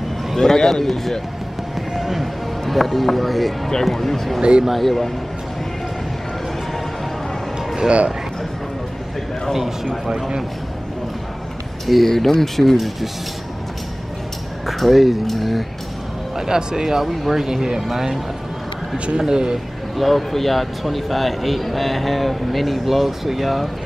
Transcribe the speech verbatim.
They but I got these. Yet. I got these right here. They in my ear right now. Yeah. Need shoes like him. Yeah, them shoes are just crazy, man. Like I said, y'all, we working here, man. We trying to vlog for y'all twenty-five eight, man. Have many vlogs for y'all.